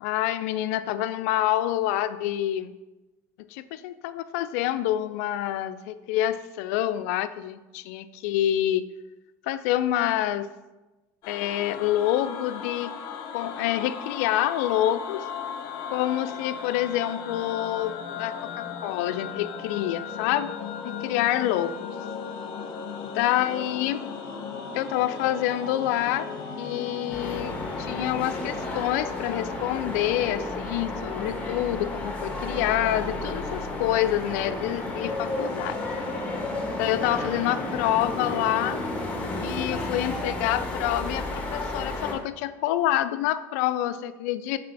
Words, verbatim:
Ai, menina, tava numa aula lá de. Tipo, a gente tava fazendo umas recriação lá, que a gente tinha que fazer umas é, logo de. com- é, recriar logos, como se, por exemplo, da Coca-Cola, a gente recria, sabe? Recriar logos. Daí eu tava fazendo lá e tinha umas questões para responder, assim, sobre tudo, como foi criado e todas essas coisas, né, de, de faculdade. Daí eu tava fazendo a prova lá e eu fui entregar a prova e a professora falou que eu tinha colado na prova, você acredita?